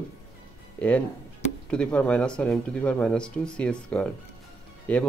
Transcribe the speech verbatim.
n to the power minus one m to the power minus two c square m